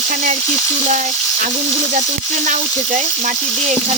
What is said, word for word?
এখানে আর কি চুলায় আগুনগুলো যাতে উপরে না উঠে যায় মাটি দিয়ে এখানে